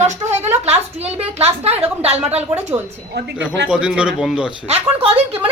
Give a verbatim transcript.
নষ্ট হয়ে গেল, ক্লাস টুয়েলভ এর ক্লাসটা এরকম ডালমাটাল করে চলছে। এখন কদিন ধরে বন্ধ আছে? এখন কদিন কি মানে